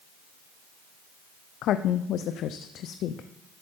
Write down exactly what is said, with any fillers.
Carton was the first to speak.